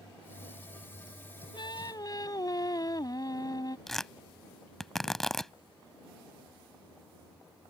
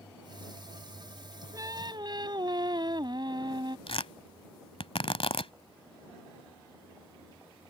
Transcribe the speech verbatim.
(no speech)